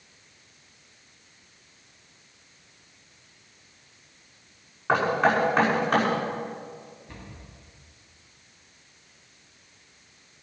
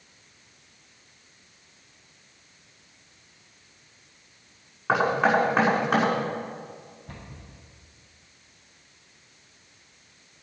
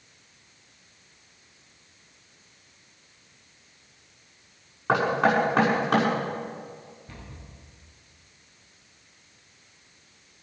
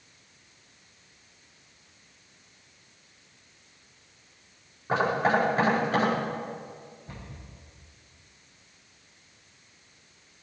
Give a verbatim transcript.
(no speech)